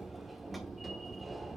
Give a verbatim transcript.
(no speech)